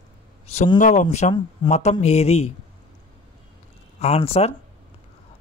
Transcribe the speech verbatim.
శుంగ వంశం మతం ఏది? ఆన్సర్